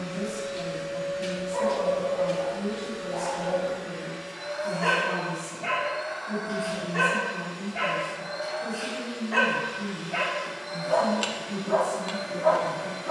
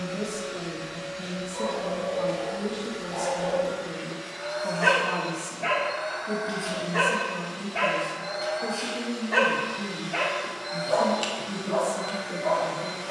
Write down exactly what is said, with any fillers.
This day of innocent and who should was very free from her father's sake, who is an innocent healthy person, who should be married to you, and think you could send for the